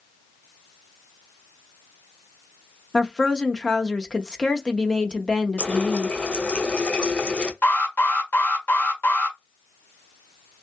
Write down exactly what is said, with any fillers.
Our frozen trousers could scarcely be made to bend at the knee.